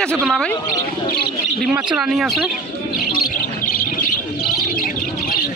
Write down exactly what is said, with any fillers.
আছে তো না ভাই? ডিম বাচ্চা রানিং আছে।